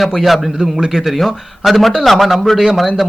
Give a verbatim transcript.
பொய்யா அப்படின்றது உங்களுக்கே தெரியும். அது மட்டும் இல்லாம நம்மளுடைய மறைந்த